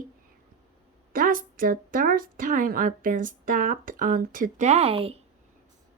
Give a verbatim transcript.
That's the third time I've been stepped on today.